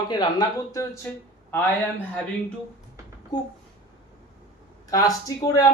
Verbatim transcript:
আমাকে রান্না করতে হচ্ছে, I am having to cook. কাজটি করে